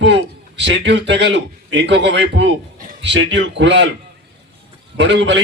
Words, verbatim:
schedule తెగలు, ఇంకొక వైపు షెడ్యూల్ కులాలు, బడుగు బలి